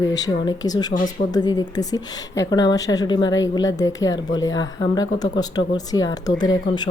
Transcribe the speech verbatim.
এসে অনেক কিছু সহজ পদ্ধতি দেখতেছি। এখন আমার শাশুড়ি মারা এগুলা দেখে আর বলে, আহ আমরা কত কষ্ট করছি আর তোদের এখন